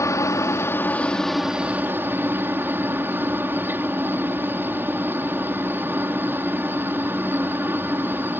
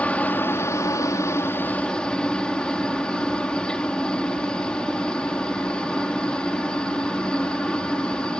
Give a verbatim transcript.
(no speech)